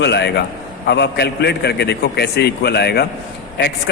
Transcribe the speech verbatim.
Equal आएगा। अब आप कैलकुलेट करके देखो कैसे इक्वल आएगा। एक्स